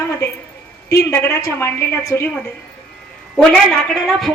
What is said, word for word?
मध्ये तीन दगडाच्या मांडलेल्या चुलीमध्ये ओल्या लाकडाला